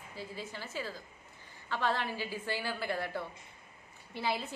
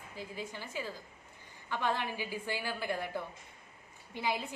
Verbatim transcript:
രജിതേശാണ് ചെയ്തത്. അപ്പോൾ അതാണ് എൻ്റെ ഡിസൈനറിൻ്റെ കഥ കേട്ടോ. പിന്നെ അതിൽ